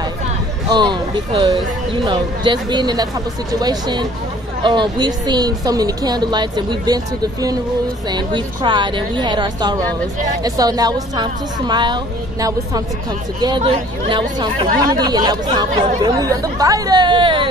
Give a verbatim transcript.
Um, because, you know, just being in that type of situation, uh, we've seen so many candlelights and we've been to the funerals and we've cried and we had our sorrows. And so now it's time to smile. Now it's time to come together. Now it's time for unity and now it's time for the family of the fighters.